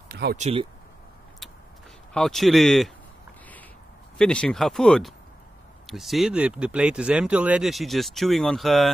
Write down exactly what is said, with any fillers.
how Chile how Chile finishing her food. You see, the, the plate is empty already. She's just chewing on her